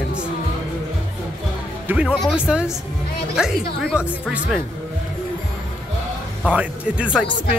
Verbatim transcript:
Do we know what bonus that is? Hey, three bucks, free spin. Oh, it, it does like spin.